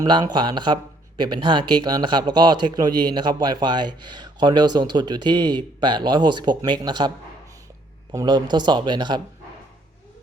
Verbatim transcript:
ล่างขวานะครับเปลี่ยนเป็นห้ากิกแล้วนะครับแล้วก็เทคโนโลยีนะครับ Wi-Fi ความเร็วสูงสุดอยู่ที่แปดร้อยหกสิบหกเมกนะครับผมเริ่มทดสอบเลยนะครับ